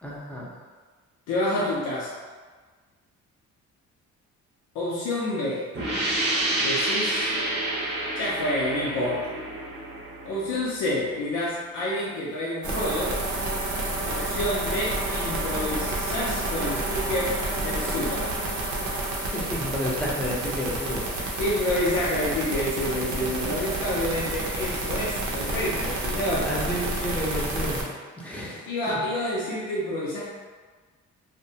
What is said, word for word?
Ajá. Te vas a tu casa. Opción B. Decís, ya fue, no importa. Opción C. Dirás a alguien que trae un juego. Opción D. Improvisás con el sticker del súper. Improvisás con el sticker del súper. Improvisás con el sticker del súper. Lamentablemente esto es perfecto. No, así es. Iba, iba a decirte improvisar